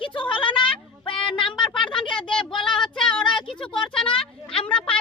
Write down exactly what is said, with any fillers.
কিছু হলো না, নাম্বার প্রধানকে বলা হচ্ছে, ওরা কিছু করছে না। আমরা